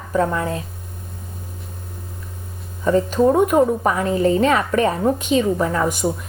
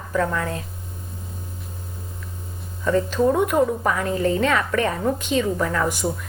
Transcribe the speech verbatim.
પ્રમાણે હવે થોડું થોડું પાણી લઈને આપણે આનું ખીરું બનાવશું.